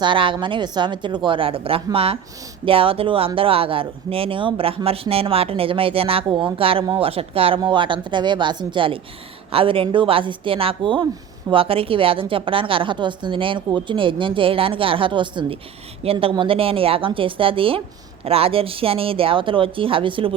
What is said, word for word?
ఒకసారి ఆగమని విశ్వామిత్రుడు కోరాడు. బ్రహ్మ దేవతలు అందరూ ఆగారు. నేను బ్రహ్మర్షినైన మాట నిజమైతే నాకు ఓంకారము వషట్కారము వాటంతటవే భాషించాలి. అవి రెండూ భాషిస్తే నాకు ఒకరికి వేదం చెప్పడానికి అర్హత వస్తుంది, నేను కూర్చుని యజ్ఞం చేయడానికి అర్హత వస్తుంది. ఇంతకుముందు నేను యాగం చేస్తే అది రాజర్షి అని దేవతలు వచ్చి హవిసులు